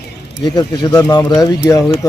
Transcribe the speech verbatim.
ਜੇਕਰ ਕਿਸੇ ਦਾ ਨਾਮ ਰਹਿ ਵੀ ਗਿਆ ਹੋਵੇ ਤਾਂ